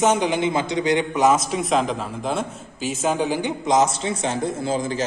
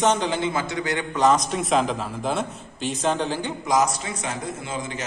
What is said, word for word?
Sand അല്ലെങ്കിൽ മറ്റൊരു പേര് പ്ലാസ്റ്ററിംഗ് സാൻഡ് എന്നാണ്. എന്താണ്? പി സാൻഡ് അല്ലെങ്കിൽ പ്ലാസ്റ്ററിംഗ് സാൻഡ് എന്ന് പറഞ്ഞൊരു